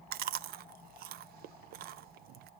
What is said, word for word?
(no speech)